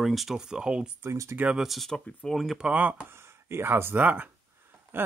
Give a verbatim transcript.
stuff that holds things together to stop it falling apart. It has that.